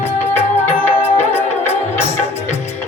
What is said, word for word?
(no speech)